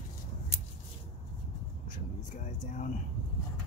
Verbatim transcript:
Trim these guys down.